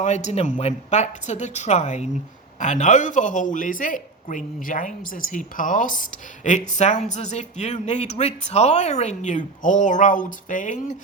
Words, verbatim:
and went back to the train. An overhaul, is it? Grinned James as he passed. It sounds as if you need retiring, you poor old thing.